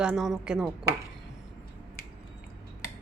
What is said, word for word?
ano que no